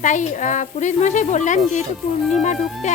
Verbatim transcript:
তাই পুরোহিত মশাই বললেন যেহেতু পূর্ণিমা ঢুকতে